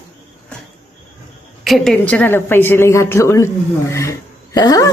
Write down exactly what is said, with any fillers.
काय टेन्शन आलं पैसे नाही घातलं म्हणून.